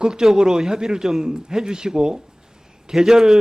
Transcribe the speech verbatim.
적극적으로 협의를 좀 해주시고 계절